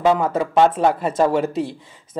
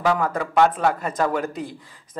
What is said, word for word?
मात्र पाच लाखाच्या वरती